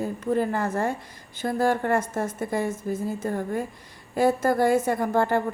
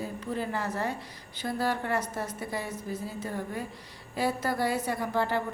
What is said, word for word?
পুড়ে না যায়। সুন্দর করে আস্তে আস্তে গাইস ভেজে নিতে হবে। এর তো গাইস এখন বাটা